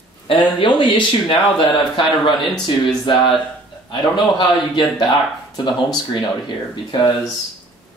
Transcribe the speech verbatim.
And the only issue now that I've kind of run into is that I don't know how you get back to the home screen out here, because